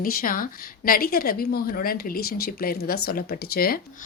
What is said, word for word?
நிஷா நடிகர் ரவி மோகனுடன் ரிலேஷன்ஷிப்ல இருந்ததா சொல்லப்பட்டுச்சு.